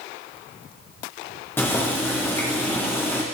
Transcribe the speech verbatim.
(no speech)